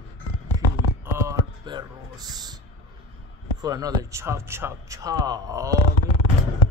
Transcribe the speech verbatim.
You are perros. For another chug chug chug.